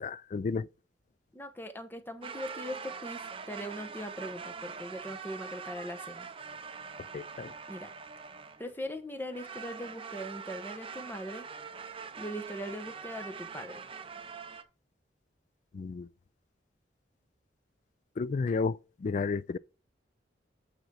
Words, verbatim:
sea, dime. No, que aunque está muy divertido este quiz, te haré una última pregunta porque ya tengo que irme a preparar la cena. Ok, está bien. Mira, ¿prefieres mirar el historial de búsqueda en internet de tu madre y el historial de búsqueda de tu padre? Mm, Creo que deberíamos mirar el historial.